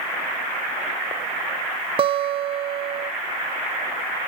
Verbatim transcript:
(no speech)